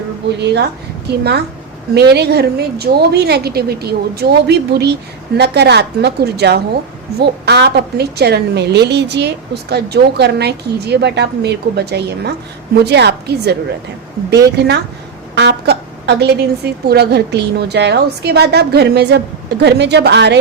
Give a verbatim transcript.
बोलिएगा कि माँ मेरे घर में जो भी नेगेटिविटी हो, जो भी बुरी नकारात्मक ऊर्जा हो, वो आप अपने चरण में ले लीजिए, उसका जो करना है कीजिए, बट आप मेरे को बचाइए माँ, मुझे आपकी ज़रूरत है। देखना आपका अगले दिन से पूरा घर क्लीन हो जाएगा। उसके बाद आप घर में जब घर में जब आ रहे